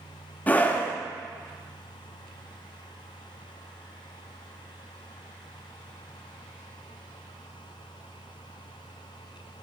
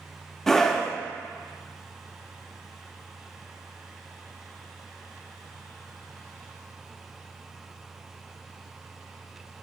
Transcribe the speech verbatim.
(no speech)